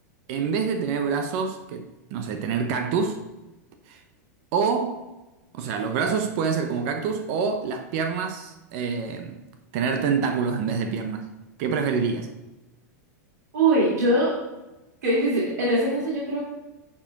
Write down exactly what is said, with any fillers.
en vez de tener brazos, que, no sé, tener cactus, o, o sea, los brazos pueden ser como cactus, o las piernas, eh, tener tentáculos en vez de piernas. ¿Qué preferirías? Uy, yo. Qué difícil. En ese caso, yo creo